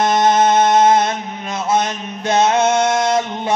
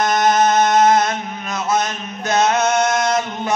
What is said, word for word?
عند